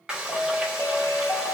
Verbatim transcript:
(no speech)